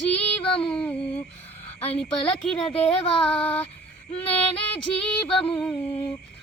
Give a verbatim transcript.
జీవము అని పలకిన దేవా నేనే జీవము